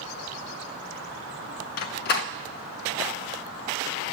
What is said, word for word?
(no speech)